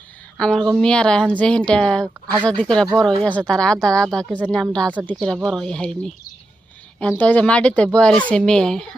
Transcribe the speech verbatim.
আমার মেয়েরা এখন যেখানটা আজাদি করে বড় হয়ে আছে তার আধা আধা কি জানি আমরা আজাদি করে বড় হয়ে হারিনি এখন তো ওই যে মাটিতে বয়ে রয়েছে মেয়ে